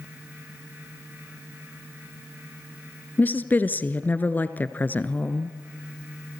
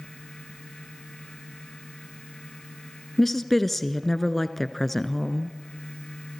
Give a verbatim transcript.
Missus Biddisey had never liked their present home.